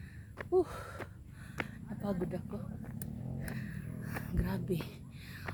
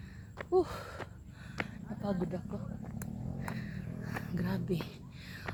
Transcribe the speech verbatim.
Uh, napagod ako. Grabe.